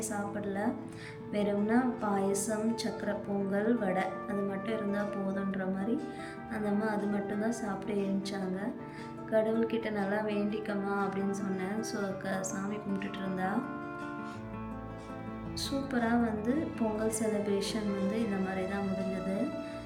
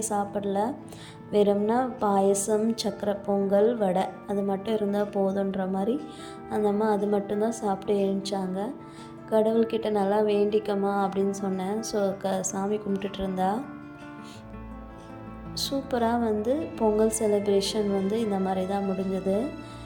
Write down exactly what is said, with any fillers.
சாப்பிடல. வெறும்னா பாயசம், சக்கரை பொங்கல், வடை அது மட்டும் இருந்தால் போதுன்ற மாதிரி அந்த அம்மா அது மட்டும்தான் சாப்பிட்டு எழுந்தாங்க. கடவுள்கிட்ட நல்லா வேண்டிக்கம்மா அப்படின்னு சொன்னேன். ஸோ க சாமி கும்பிட்டுட்டு இருந்தா. சூப்பராக வந்து பொங்கல் செலிப்ரேஷன் வந்து இந்த மாதிரி தான் முடிஞ்சது.